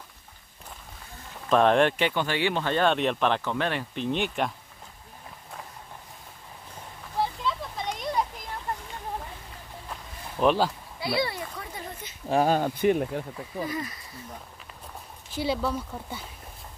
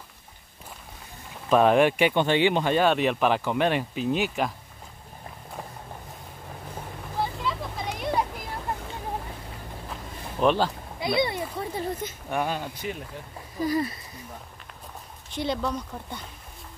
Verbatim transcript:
para ver qué conseguimos allá, Ariel, para comer en Piñica. ¿Por qué? Porque le ayuda que yo caminando. Hola. Te ayudo, yo corto, José. Ah, chile, que se te corta. Chile vamos a cortar.